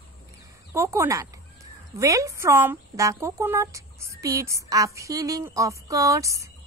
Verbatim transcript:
Coconut. Well, from the coconut speeds of healing of cuts,